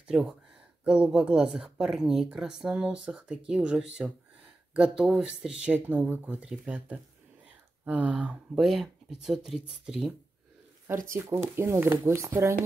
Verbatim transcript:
трех голубоглазых парней красноносых. Такие уже все. Готовы встречать Новый год, ребята. Б пятьсот тридцать три артикул. И на другой стороне